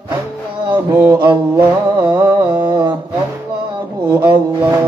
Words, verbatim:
الله الله الله الله